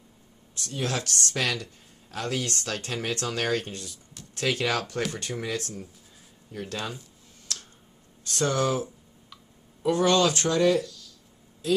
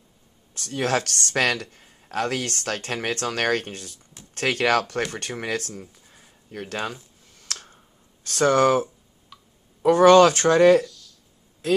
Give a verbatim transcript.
you have to spend at least like ten minutes on there. You can just take it out, play for two minutes, and you're done. So overall, I've tried it.